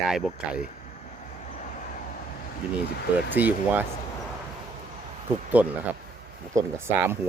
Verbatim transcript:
ยายบกไก่ที่นี่จะเปิดสี่หัวทุกต้นนะครับทุกต้นกับสามหัว